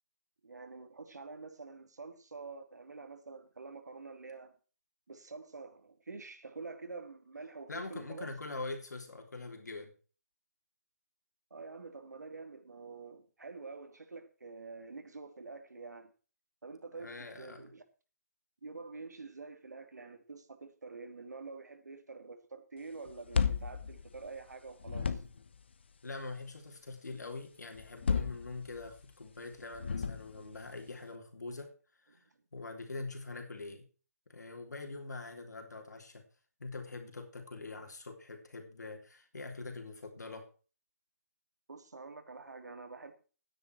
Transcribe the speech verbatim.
يعني ما تحطش عليها مثلا صلصه، تعملها مثلا تخليها مكرونه اللي هي بالصلصه، مفيش تاكلها كده ملح لا وفلفل ممكن ممكن وخلاص. اكلها وايت صوص او اكلها بالجبن. اه يا عم، طب ما ده جامد، ما هو حلو قوي. انت شكلك آه، ليك ذوق في الاكل يعني. طب انت طيب بت... آه بت... يومك بيمشي ازاي في الاكل؟ يعني بتصحى تفطر ايه؟ من النوع اللي هو بيحب يفطر فطار تقيل، ولا بتعدي الفطار اي حاجه وخلاص؟ لا ما بحبش افطر تقيل قوي، يعني احب اقوم من النوم كده اخد كوبايه لبن مثلا وجنبها اي حاجه مخبوزه، وبعد كده نشوف هناكل ايه. آه وباقي اليوم بقى عادي اتغدى واتعشى. انت بتحب طب تاكل ايه على الصبح؟ بتحب ايه اكلتك المفضله؟ بص هقول لك على حاجه، انا بحب